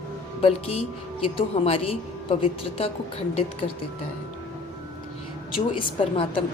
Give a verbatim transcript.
बल्कि ये तो हमारी पवित्रता को खंडित कर देता है। जो इस परमात्मा